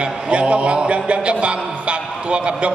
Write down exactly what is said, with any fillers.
ยังต้องยังยังจะฟังฝากตัวกับ